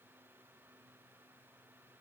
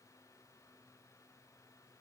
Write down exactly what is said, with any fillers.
(no speech)